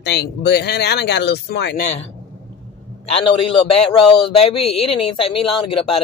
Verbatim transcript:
think. But, honey, I done got a little smart now. I know these little back roads, baby. It didn't even take me long to get up out of